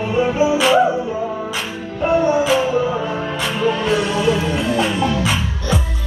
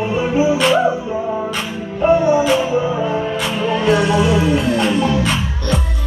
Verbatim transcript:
(no speech)